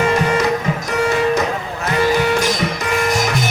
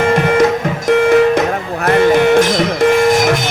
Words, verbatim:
(no speech)